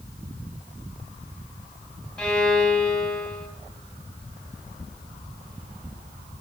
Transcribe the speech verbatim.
(no speech)